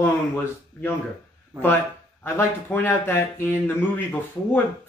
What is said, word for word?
Stallone was younger. Right. But I'd like to point out that in the movie before